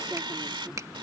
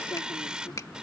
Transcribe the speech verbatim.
Definitely.